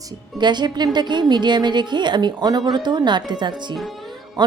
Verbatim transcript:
গ্যাসের ফ্লেমটাকে মিডিয়ামে রেখে আমি অনবরত নাড়তে থাকছি।